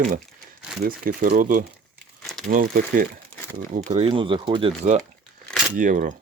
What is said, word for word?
Диски Ferodo знов таки в Україну заходять за євро.